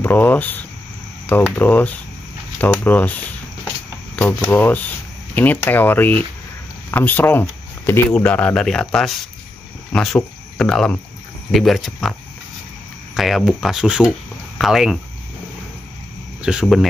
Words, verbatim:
bros, tuh bros, tuh bros, tuh bros. Ini teori Armstrong, jadi udara dari atas masuk ke dalam, jadi biar cepat, kayak buka susu kaleng, susu benek.